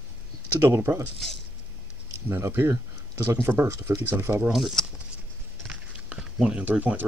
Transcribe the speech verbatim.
It's a double the price. And then up here, just looking for burst, a fifty, seventy-five, or a hundred. One and three point three.